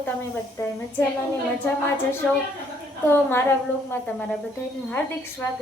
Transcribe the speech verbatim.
તમે બધા મજામાં ને મજામાં જશો. તો મારા બ્લોગમાં તમારા બધાનું હાર્દિક સ્વાગત.